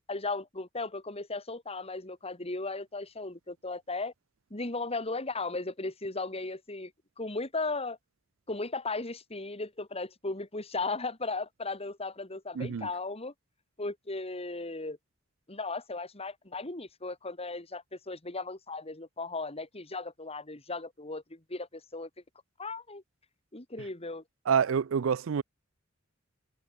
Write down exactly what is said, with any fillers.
já há algum tempo eu comecei a soltar mais meu quadril, aí eu tô achando que eu tô até desenvolvendo legal, mas eu preciso de alguém, assim, com muita, com muita paz de espírito pra, tipo, me puxar pra, pra dançar, pra dançar bem uhum. calmo, porque... Nossa, eu acho magnífico quando é já pessoas bem avançadas no forró, né? Que joga para um lado, joga para o outro, e vira a pessoa e fica... Ai, incrível. Ah, eu, eu gosto muito